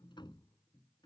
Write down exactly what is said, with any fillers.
(no speech)